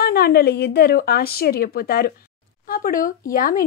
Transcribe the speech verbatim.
నాన్నలు ఇద్దరు ఆశ్చర్యపోతారు. అప్పుడు యామిని